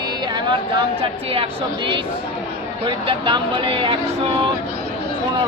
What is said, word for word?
আমার দাম চাচ্ছি একশো বিশ, খরিদ্দার দাম বলে একশো পনেরো।